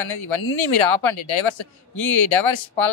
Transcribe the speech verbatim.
అనేది ఇవన్నీ మీరు ఆపండి. డైవర్స్ ఈ డైవర్స్